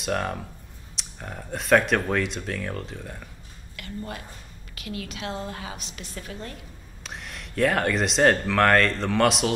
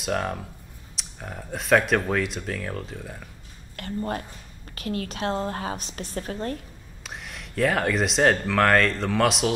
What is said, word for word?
um, uh, effective ways of being able to do that. And what can you tell how specifically? Yeah, like as I said, my the muscles